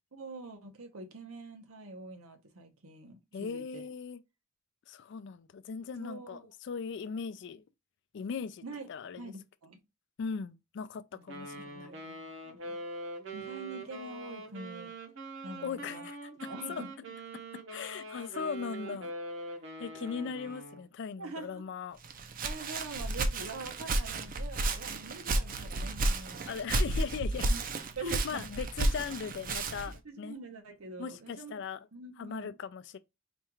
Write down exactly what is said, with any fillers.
そう、結構イケメンタイ多いなって最近気づいて。ええ、そうなんだ。全然なんか、そそういうイメージ、イメージっう、ない、て言ったらあれですけど。ないですか？うん、なかったかもしれない。意外にイケメン多い国なん多いか。ですよ。そう。あ、そうなんだ。え、気になりますね。タイのドラマ。タイドラマぜひ、いや、わかんない。でもどうやろう。いや、見たりしたら全あれ、いやいやいや。まあ、別ジャンルでまた然、ね、別ジャンルだけど、もしかし私も、たらハマるうん、かもしれない。